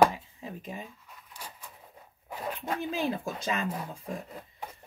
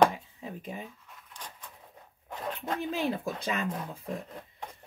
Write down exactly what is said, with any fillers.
Right, there we go. What do you mean I've got jam on my foot?